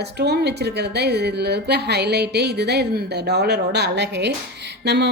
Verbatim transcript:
Stone வச்சுருக்கிறது தான் இதில் இருக்கிற ஹைலைட்டே. இதுதான் இந்த டாலரோட அழகே. நம்ம